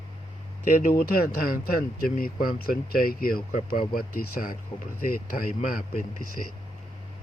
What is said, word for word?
แต่ดูท่าทางท่านจะมีความสนใจเกี่ยวกับประวัติศาสตร์ของประเทศไทยมากเป็นพิเศษ